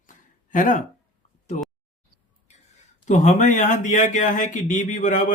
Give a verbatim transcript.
है ना। तो तो हमें यहां दिया गया है कि डी बी बराबर